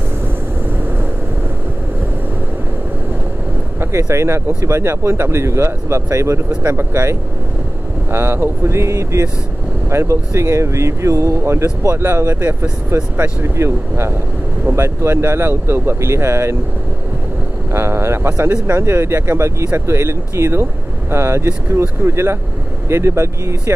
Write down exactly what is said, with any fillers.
Okay, saya nak kongsi banyak pun tak boleh juga sebab saya baru first time pakai. uh, Hopefully this unboxing and review on the spot lah, orang kata first first touch review, uh, membantu anda lah untuk buat pilihan. uh, Nak pasang dia senang je. Dia akan bagi satu Allen key tu, uh, just screw-screw je lah. Dia ada bagi siap